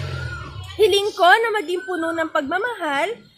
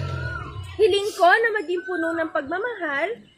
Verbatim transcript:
Hiling ko na maging puno ng pagmamahal